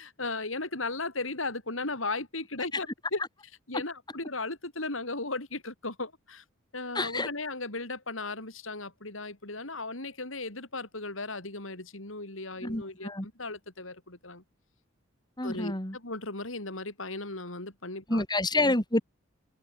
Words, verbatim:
அ எனக்கு நல்லா தெரியுது அதுக்கு உண்டான வாய்ப்பே கிடையாது. ஏன்னா, அப்படி ஒரு அழுத்தத்தில நாங்க ஓடிக்கிட்டு இருக்கோம். அ உடனே அங்க பில்டப் பண்ண ஆரம்பிச்சுட்டாங்க. அப்படிதான், இப்படிதான்னு அன்னைக்கு வந்து எதிர்பார்ப்புகள் வேற அதிகமாயிடுச்சு. இன்னும் இல்லையா? ம். இன்னும் இல்லையா? ஆ. அந்த அழுத்தத்த வேற குடுக்குறாங்க. ஒரு ஆஹா. இரண்டு, மூன்று முறை இந்த மாரி பயணம் நான் வந்து பண்ணி உங்க கஷ்டம் பார்த்துருக்கேன். எனக்கு புரி